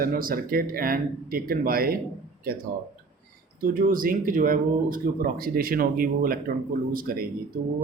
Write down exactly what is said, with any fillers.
External circuit and taken by cathode. तो जो zinc जो है वो उसके ऊपर ऑक्सीडेशन होगी, वो इलेक्ट्रॉन को लूज़ करेगी, तो